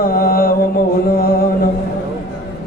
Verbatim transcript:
ومولانا